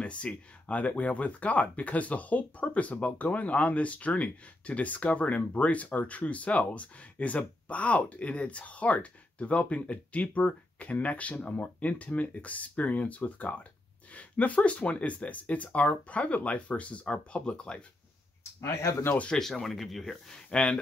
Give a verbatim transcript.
intimacy uh, that we have with God, because the whole purpose about going on this journey to discover and embrace our true selves is about, in its heart, developing a deeper connection, a more intimate experience with God. And the first one is this. It's our private life versus our public life. I have an illustration I want to give you here. And